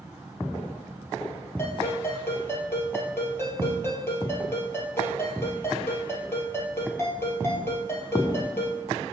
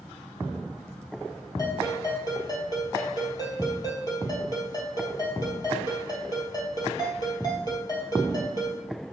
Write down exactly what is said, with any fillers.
(no speech)